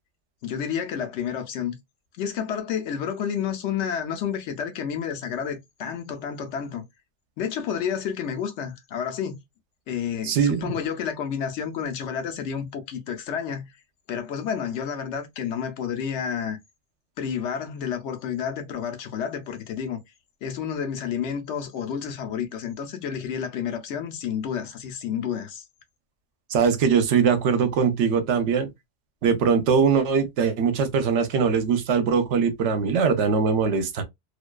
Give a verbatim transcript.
Yo diría que la primera opción. Y es que aparte el brócoli no es una, no es un vegetal que a mí me desagrade tanto, tanto, tanto. De hecho, podría decir que me gusta. Ahora sí. Eh, Sí, supongo yo que la combinación con el chocolate sería un poquito extraña. Pero pues bueno, yo la verdad que no me podría privar de la oportunidad de probar chocolate, porque te digo, es uno de mis alimentos o dulces favoritos. Entonces yo elegiría la primera opción sin dudas, así sin dudas. sabes que yo estoy de acuerdo contigo también. De pronto uno, hay muchas personas que no les gusta el brócoli, pero a mí la verdad no me molesta.